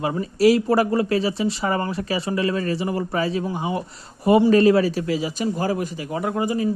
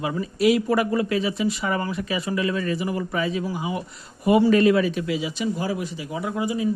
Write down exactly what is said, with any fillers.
পারবেন। এই প্রোডাক্টগুলো পেয়ে যাচ্ছেন সারা বাংলাদেশে cash on delivery reasonable price এবং হোম ডেলিভারিতে পেয়ে যাচ্ছেন ঘরে বসে থেকে। অর্ডার করার জন্য